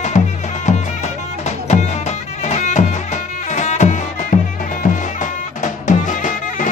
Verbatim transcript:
(no speech)